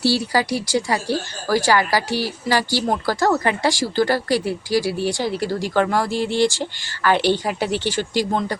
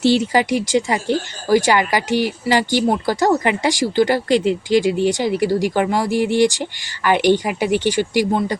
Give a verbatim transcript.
তীর কাঠির যে থাকে ওই চার কাঠি নাকি মোট কথা ওইখানটা সুতোটা কেটে কেটে দিয়েছে, আর এদিকে দধিকর্মাও দিয়ে দিয়েছে। আর এইখানটা দেখে সত্যি মনটা